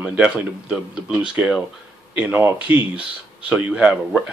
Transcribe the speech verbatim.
and definitely the, the, the blues scale in all keys, so you have a